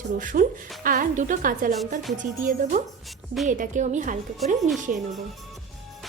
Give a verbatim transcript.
রসুন আর দুটো কাঁচা লঙ্কার কুচি দিয়ে দেবো, দিয়ে এটাকেও আমি হালকা করে মিশিয়ে নেব।